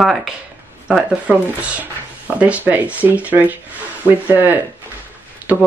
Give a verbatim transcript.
back, like the front, like this bit is see-through with the